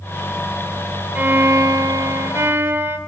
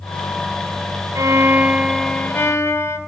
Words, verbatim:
(no speech)